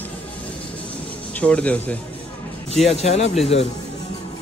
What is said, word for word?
छोड़ दे उसे। जी अच्छा है ना ब्लेजर?